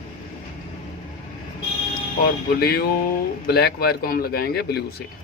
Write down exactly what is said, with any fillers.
और blue black wire को हम लगाएंगे ब्लू से।